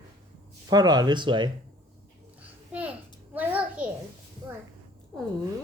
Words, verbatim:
พ่อหล่อหรือสวยแม่วันเราเขียนสวย